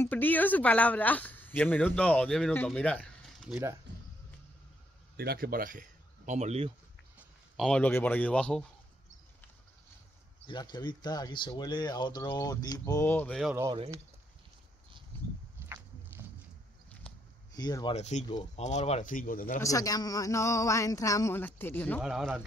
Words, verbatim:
Cumplió su palabra. Diez minutos, diez minutos, mirad, mirad. Mirad qué paraje. Vamos al lío. Vamos a ver lo que hay por aquí debajo. Mirad qué vista, aquí se huele a otro tipo de olor, ¿eh? Y el barecico, vamos al barecico. O sea que no vas a entrar al monasterio, ¿no? Sí, ahora, ahora.